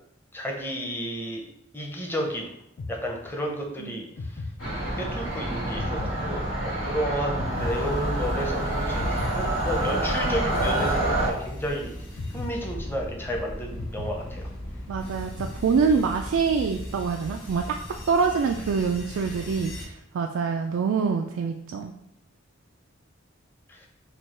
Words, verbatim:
자기 이기적인 약간 그런 것들이 꿰뚫고 있는 게 있어서 그러한 내용 면에서 연출적인 면에서 굉장히 흥미진진하게 잘 만든 영화 같아요. 맞아요. 진짜 보는 맛이 있다고 해야 되나? 정말 딱딱 떨어지는 그 연출들이 맞아요. 너무 재밌죠.